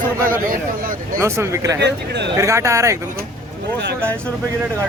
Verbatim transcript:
रुपए का बिक रहा है, नौ सौ में बिक रहा है। फिर घाटा आ रहा है तुमको? दो सौ ढाई सौ रुपए की रेट घाटा